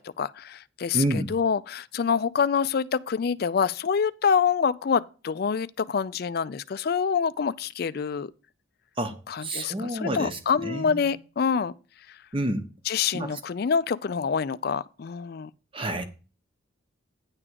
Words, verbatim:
とかですけうん。ど、その他のそういった国では、そういった音楽はどういった感じなんですか？そういう音楽も聴けるあ、感じですか？それそうですともあんまね。りうん、うん。自身ま、のす国の曲の方が多いのか。うん。はい。